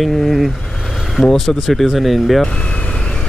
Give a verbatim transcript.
In most of the cities in India,